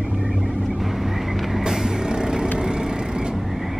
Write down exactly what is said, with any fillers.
(no speech)